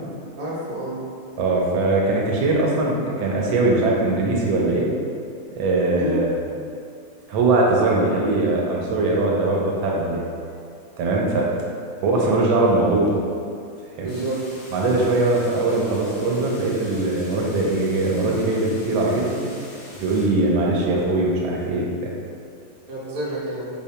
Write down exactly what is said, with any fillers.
عارفه اه. اه فكان الكاشير اصلا كان اسيوي، مش عارف اندونيسي ولا ايه. مم. آه هو اعتذر لي، قال لي ام سوري about what happened. تمام، فهو اصلا ملوش دعوه بالموضوع، فاهم؟ بالظبط. بعدها شويه بقى اول ما خلصت الاوردر لقيت المرات جايه مرات جايه كتير عليا، بيقول لي معلش يا اخويا مش عارف ايه بتاع. اعتذر لك يعني.